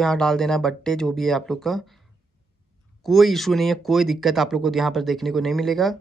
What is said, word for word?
यहाँ डाल देना बट्टे, जो भी है आप लोग का, कोई इशू नहीं है, कोई दिक्कत आप लोग को यहाँ पर देखने को नहीं मिलेगा।